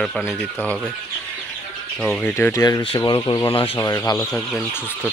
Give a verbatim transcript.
পানি দিতে হবে। তো ভিডিওটি আর বেশি বড় করব না, সবাই ভালো থাকবেন, সুস্থ